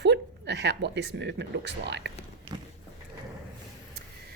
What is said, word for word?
foot, how, what this movement looks like.